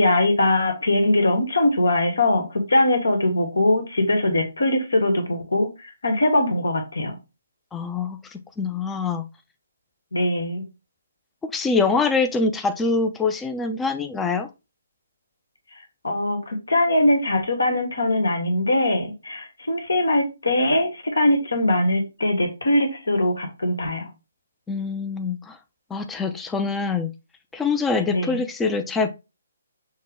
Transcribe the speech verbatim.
이 아이가 비행기를 엄청 좋아해서 극장에서도 보고 집에서 넷플릭스로도 보고 한 세 번 본 것 같아요. 아, 그렇구나. 네. 혹시 영화를 좀 자주 보시는 편인가요? 어, 극장에는 자주 가는 편은 아닌데, 심심할 때, 시간이 좀 많을 때 넷플릭스로 가끔 봐요. 음. 아 제 저는 평소에 네. 넷플릭스를 잘